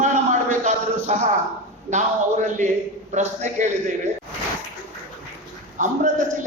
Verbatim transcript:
ನಿರ್ಮಾಣ ಮಾಡಬೇಕಾದರೂ ಸಹ ನಾವು ಅವರಲ್ಲಿ ಪ್ರಶ್ನೆ ಕೇಳಿದ್ದೇವೆ. ಅಮೃತ